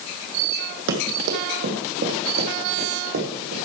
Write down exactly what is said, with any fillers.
(no speech)